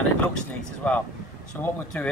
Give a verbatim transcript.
and it looks neat as well. So what we'll do